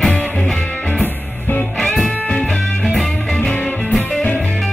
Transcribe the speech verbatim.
(no speech)